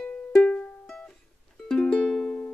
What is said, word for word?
(no speech)